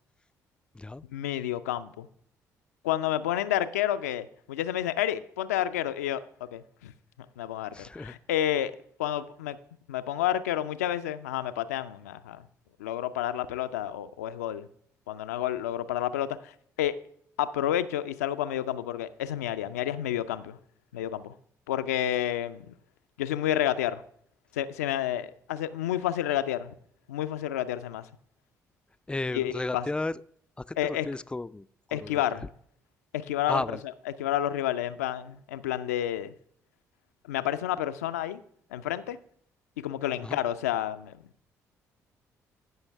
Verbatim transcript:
Ya. Mediocampo. Cuando me ponen de arquero, que muchas veces me dicen, Eric, ponte de arquero. Y yo, ok, me pongo de arquero. Eh, cuando me, me pongo de arquero, muchas veces, ajá, me patean, ajá, logro parar la pelota o, o es gol. Cuando no es gol, logro parar la pelota. Eh, aprovecho y salgo para mediocampo porque esa es mi área. Mi área es mediocampo. Mediocampo. Porque yo soy muy de regatear. Se, se me hace muy fácil regatear. Muy fácil regatear se me hace. Eh, Y fácil. regatear, ¿a qué te Eh, es- refieres con, con regatear? esquivar. Esquivar a las Ah, vale. personas, esquivar a los rivales, en plan, en plan de. Me aparece una persona ahí, enfrente, y como que lo Ajá. encaro, o sea,